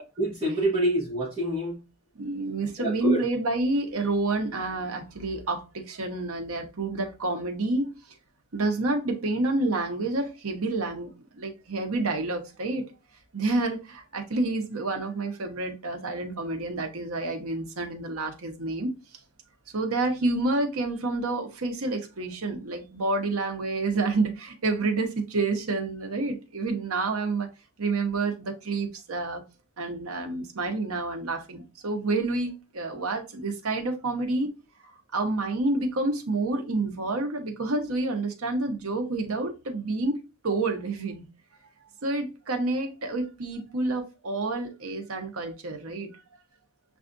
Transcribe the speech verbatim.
Which everybody is watching him. mister Yeah, Bean good. played by Rowan, uh, actually optician. Uh, they have proved that comedy does not depend on language or heavy lang like heavy dialogues, right? They are actually he's one of my favorite uh, silent comedian. That is why I mentioned in the last his name. So their humor came from the facial expression, like body language and everyday situation, right? Even now, I'm remember the clips uh, and I'm smiling now and laughing. So when we uh, watch this kind of comedy, our mind becomes more involved because we understand the joke without being told even. So it connect with people of all age and culture, right?